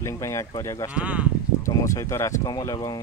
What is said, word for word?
link पे आग करिया आस्तु तुम सहित राजकमल एवं